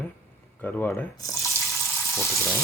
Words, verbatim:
கருவாடை போட்டுக்கிறேன்.